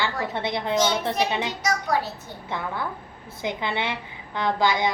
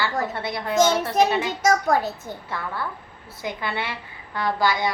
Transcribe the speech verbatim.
আর কোথা থেকে হবে বলো তো সেখানে তারা সেখানে